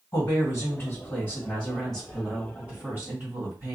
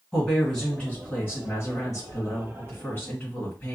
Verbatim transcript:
Colbert resumed his place at Mazarin's pillow at the first interval of pain.